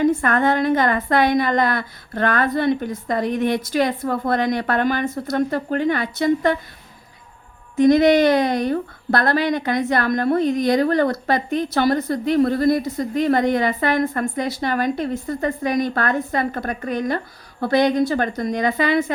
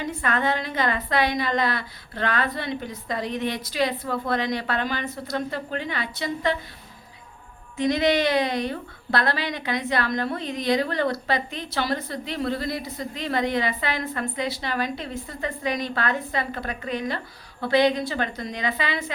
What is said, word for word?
సాధారణంగా రసాయనాల రాజు అని పిలుస్తారు. ఇది హెచ్ టూ ఎస్ ఓ ఫోర్ అనే పరమాణు సూత్రంతో కూడిన అత్యంత తినివేయు బలమైన ఖనిజ ఆమ్లము. ఇది ఎరువుల ఉత్పత్తి, చమురు శుద్ధి, మురుగునీటి శుద్ధి మరియు రసాయన సంశ్లేషణ వంటి విస్తృత శ్రేణి పారిశ్రామిక ప్రక్రియల్లో ఉపయోగించబడుతుంది. రసాయన